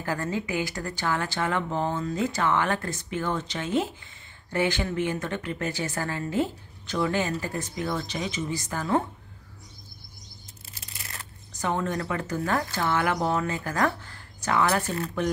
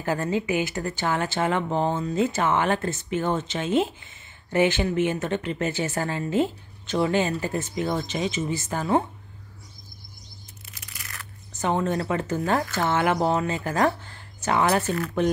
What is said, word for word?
కదండి టేస్ట్ అయితే చాలా చాలా బాగుంది, చాలా క్రిస్పీగా వచ్చాయి. రేషన్ బియ్యంతో ప్రిపేర్ చేశానండి. చూడండి ఎంత క్రిస్పీగా వచ్చాయో చూపిస్తాను. సౌండ్ వినపడుతుందా? చాలా బాగున్నాయి కదా, చాలా సింపుల్.